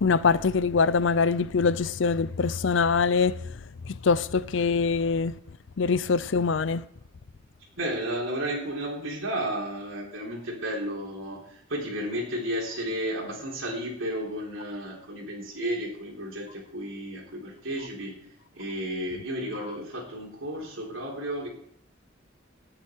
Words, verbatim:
una parte che riguarda magari di più la gestione del personale piuttosto che le risorse umane. Beh, la- lavorare cu- nella pubblicità è veramente bello, poi ti permette di essere abbastanza libero con, eh, con i pensieri e con i progetti a cui, a cui partecipi. E io mi ricordo che ho fatto un corso proprio che